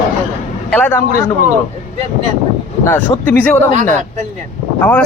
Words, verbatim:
এলাই দাম করেছেন পনেরো না সত্যি মিছে কথা বলি না আমার